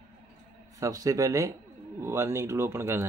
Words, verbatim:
सबसे पहले warning tool open करना है।